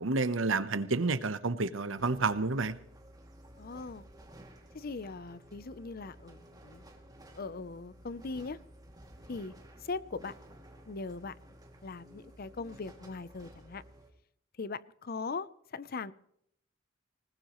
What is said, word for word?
cũng đang làm hành chính này, gọi là, công việc, gọi là, văn phòng luôn đó bạn. Ồ! Thế thì, ờ, ví dụ như là ở ở ở công ty nhá, thì sếp của bạn nhờ bạn làm những cái công việc ngoài giờ chẳng hạn, thì bạn có sẵn sàng